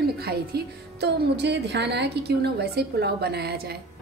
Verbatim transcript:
खाई थी, तो मुझे ध्यान आया कि क्यों ना वैसे पुलाव बनाया जाए।